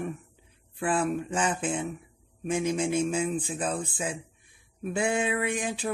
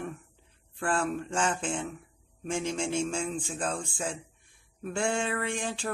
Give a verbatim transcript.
from Laughing many, many moons ago said, very interesting.